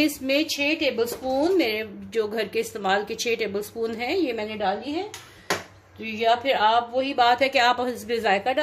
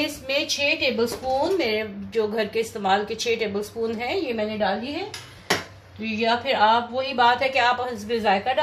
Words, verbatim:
इसमें छह टेबलस्पून मेरे जो घर के इस्तेमाल के छह टेबलस्पून हैं ये मैंने डाली है। तो या फिर आप वही बात है कि आप हस्बे जायका